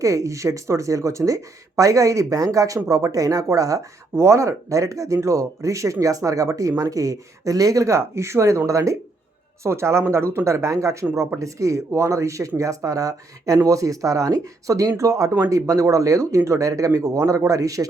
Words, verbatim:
Okay, ఈ sheds తోటి సేల్కి వచ్చింది. పైగా ఇది బ్యాంక్ యాక్షన్ ప్రాపర్టీ అయినా కూడా ఓనర్ డైరెక్ట్గా దీంట్లో రిజిస్ట్రేషన్ చేస్తున్నారు కాబట్టి మనకి లీగల్గా ఇష్యూ అనేది ఉండదండి. సో చాలామంది అడుగుతుంటారు బ్యాంక్ యాక్షన్ ప్రాపర్టీస్కి ఓనర్ రిజిస్ట్రేషన్ చేస్తారా, ఎన్ఓసి ఇస్తారా అని. సో దీంట్లో అటువంటి ఇబ్బంది కూడా లేదు. దీంట్లో డైరెక్ట్గా మీకు ఓనర్ కూడా రిజిస్ట్రేషన్